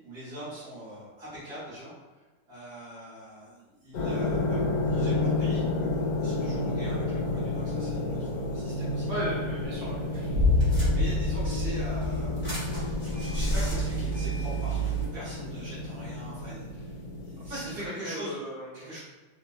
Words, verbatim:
où les hommes sont euh, impeccables déjà. Euh, ils, euh, ils aiment leur pays, c'est toujours en guerre avec l'Ukraine, donc ça c'est notre système aussi. Ouais, bien sûr. Mais disons que c'est, euh, je ne sais pas comment expliquer, c'est propre partout, personne ne jette rien, enfin, en fait, ça fait quelque chose.